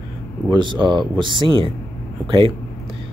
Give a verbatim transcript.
was uh, was sin. Okay,